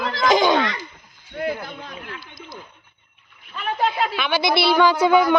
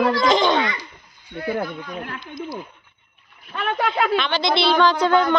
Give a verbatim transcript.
আমাদের নীল মাছ